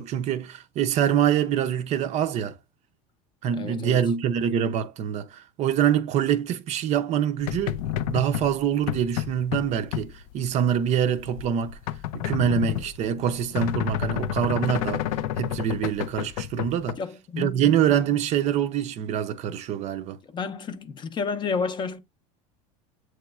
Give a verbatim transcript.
Çünkü e, sermaye biraz ülkede az ya. Hani Evet, diğer evet. ülkelere göre baktığında. O yüzden hani kolektif bir şey yapmanın gücü daha fazla olur diye düşünüldüğünden belki insanları bir yere toplamak, kümelemek, işte ekosistem kurmak, hani o kavramlar da hepsi birbiriyle karışmış durumda da. Ya Biraz yeni öğrendiğimiz şeyler olduğu için biraz da karışıyor galiba. ben Türk Türkiye bence yavaş yavaş